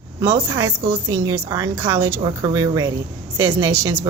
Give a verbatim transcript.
Most high school seniors aren't college or career ready, says Nations